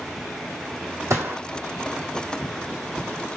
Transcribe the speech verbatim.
(no speech)